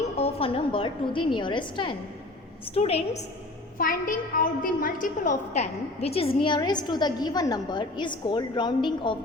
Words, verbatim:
of a number to the nearest ten. Students, finding out the multiple of ten which is nearest to the given number is called rounding of